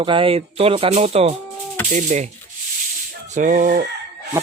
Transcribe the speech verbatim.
Kay Tol Kanuto T V. So